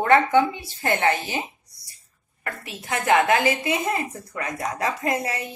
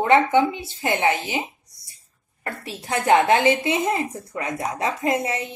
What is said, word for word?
थोड़ा कम मिर्च फैलाइए, और तीखा ज्यादा लेते हैं तो थोड़ा ज्यादा फैलाइए।